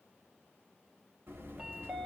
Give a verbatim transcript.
(no speech)